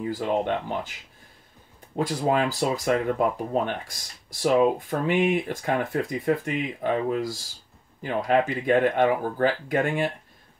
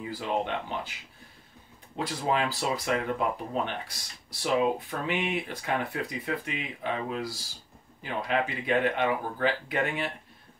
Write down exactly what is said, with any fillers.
use it all that much, which is why I'm so excited about the One X. So for me, it's kind of fifty fifty. I was, you know, happy to get it. I don't regret getting it.